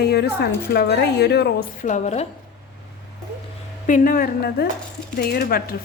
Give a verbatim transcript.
ഈ ഒരു സൺഫ്ലവർ, ഈ ഒരു റോസ് ഫ്ലവർ, പിന്നെ വരുന്നത് ഈ ഒരു ബട്ടർഫ്ലൈ.